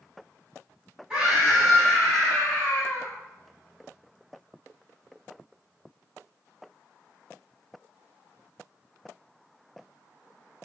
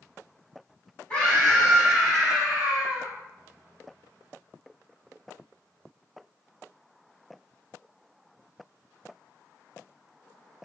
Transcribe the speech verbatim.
(no speech)